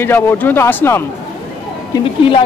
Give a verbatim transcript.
যাবো ওর জন্য তো আসলাম, কিন্তু কি